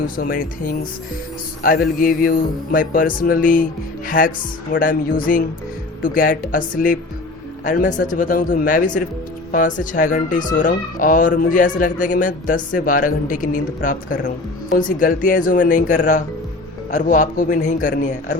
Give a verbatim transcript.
so many things. I will give you my personally hacks what I'm using to get a sleep. And मैं सच बताऊं तो मैं भी सिर्फ पाँच से छः घंटे ही सो रहा हूँ और मुझे ऐसा लगता है कि मैं दस से बारह घंटे की नींद प्राप्त कर रहा हूँ. कौन सी गलतियाँ है जो मैं नहीं कर रहा और वो आपको भी नहीं करनी है. और